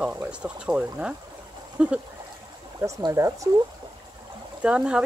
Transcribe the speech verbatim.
Aber ist doch toll, ne? Das mal dazu. Dann habe